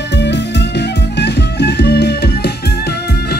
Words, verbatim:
(no speech)